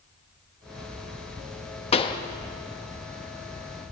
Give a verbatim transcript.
(no speech)